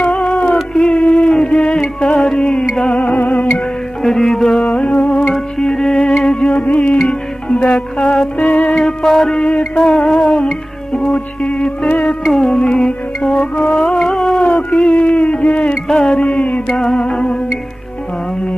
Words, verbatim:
কি যে তারি দাম, হৃদয় ছিঁড়ে যদি দেখাতে পারিতাম, বুঝিতে তুমি ওগো কি যে তারি দাম। আমি